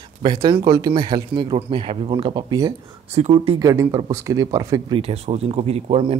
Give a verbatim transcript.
बेहतरीन क्वालिटी में, हेल्थ में, ग्रोथ में हैवी बोन का पपी है। सिक्योरिटी गार्डिंग पर्पस के लिए परफेक्ट ब्रीड है। सो जिनको भी रिक्वायरमेंट